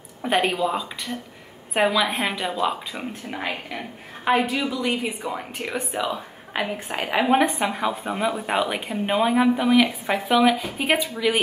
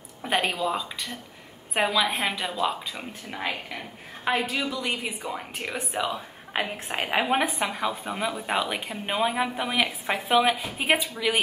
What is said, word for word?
that he walked. So I want him to walk to him tonight, and I do believe he's going to, so I'm excited. I want to somehow film it without like him knowing I'm filming it, because if I film it, he gets really